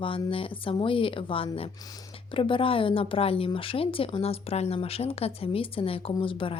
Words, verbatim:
ванни, самої ванни. Прибираю на пральній машинці. У нас пральна машинка – це місце, на якому збирається